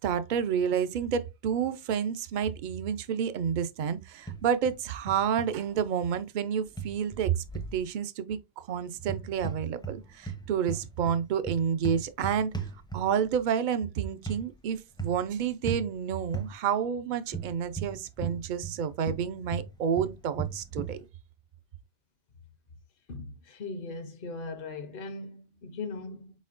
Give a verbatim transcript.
started realizing that two friends might eventually understand, but it's hard in the moment when you feel the expectations to be constantly available, to respond, to engage, and all the while I'm thinking if only they know how much energy I've spent just surviving my own thoughts today. Yes, you are right. And you know.